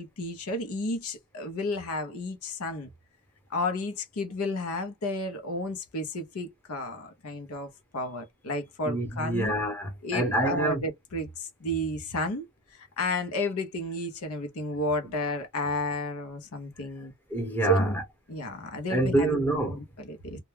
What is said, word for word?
teacher, each will have each son or each kid will have their own specific uh, kind of power. Like for Khan, Yeah, and it I uh, have depicts the sun and everything, each and everything, water, air, or something. So yeah, yeah, they'll and be do you having their know? own abilities.